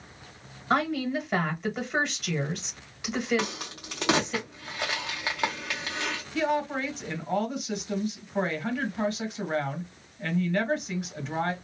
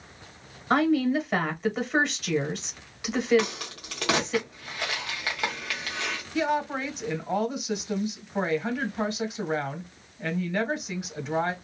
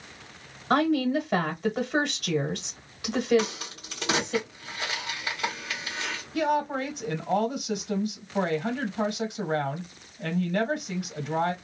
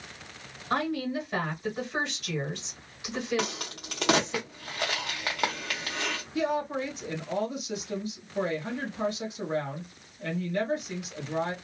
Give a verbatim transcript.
I mean the fact that the first years to the fifth... He operates in all the systems for a hundred parsecs around, and he never sinks a dry...